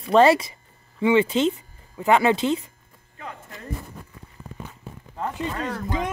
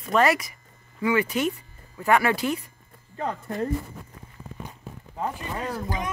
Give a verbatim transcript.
legs? I mean with teeth? Without no teeth? Got teeth. That's iron.